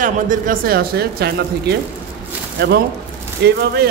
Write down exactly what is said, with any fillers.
আমাদের কাছে আসে চায়না থেকে এবং এইভাবে